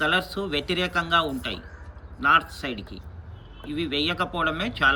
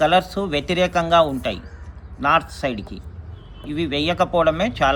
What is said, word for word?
Colours వ్యతిరేకంగా ఉంటాయి north సైడ్కి. ఇవి వేయకపోవడమే చాలా